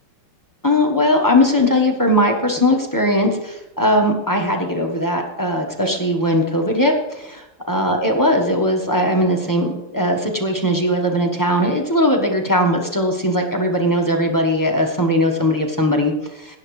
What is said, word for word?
Uh, well, I'm just gonna tell you from my personal experience, um, I had to get over that, uh, especially when COVID hit. Uh, it was it was I I'm in the same, uh, situation as you. I live in a town it's a little bit bigger town, but still seems like everybody knows everybody, uh, somebody knows somebody of somebody.